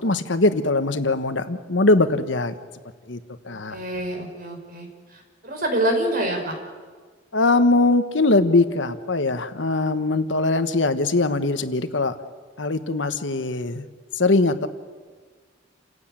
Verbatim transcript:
Itu masih kaget gitu loh, masih dalam moda mode bekerja, seperti itu, Kak. Oke oke oke. Terus ada lagi nggak ya, Kak? Eee, mungkin lebih ke apa ya, eee, mentoleransi aja sih sama diri sendiri kalau hal itu masih sering atau